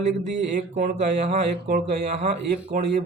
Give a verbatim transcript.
लिख दिए, एक कोण का यहाँ, एक कोण का यहाँ, एक कोण ये